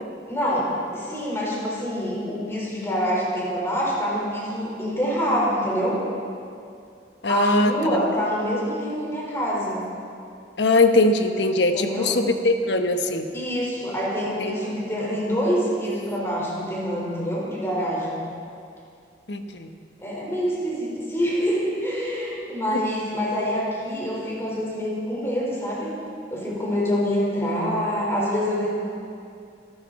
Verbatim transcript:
Não, sim, mas tipo assim, o piso de garagem que tem pra baixo tá no piso enterrado, entendeu? A Ah, tá. rua tá no mesmo nível que minha casa. Ah, entendi, entendi. É tipo Entendeu? subterrâneo, assim. Isso, aí tem o piso Entendi, subterrâneo, tem dois pisos pra baixo, subterrâneo, entendeu? De garagem. entendi. É meio esquisito, assim. Mas, mas aí aqui eu fico às vezes meio com medo, sabe? Eu fico com medo de alguém entrar, às vezes eu